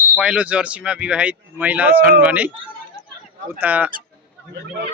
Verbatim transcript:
पहिलो जर्सीमा विवाहित महिला छन् भने उता